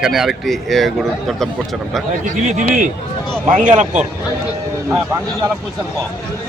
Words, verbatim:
এখানে আরেকটি গরু দরদাম করছেন আমরা দিবি দিবি ভাঙ্গে আলাপ কর হ্যাঁ ভাঙ্গে আলাপ করছেন